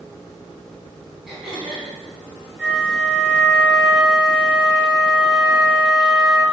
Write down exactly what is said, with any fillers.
(no speech)